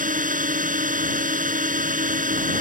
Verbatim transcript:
(no speech)